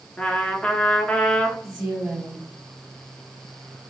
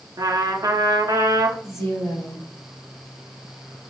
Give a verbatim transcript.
zero.